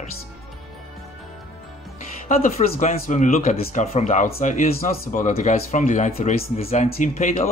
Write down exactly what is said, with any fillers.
At the first glance, when we look at this car from the outside, it is noticeable that the guys from the United Racing Design team paid a lot